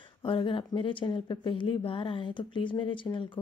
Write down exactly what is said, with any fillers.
और अगर आप मेरे चैनल पर पहली बार आए हैं तो प्लीज़ मेरे चैनल को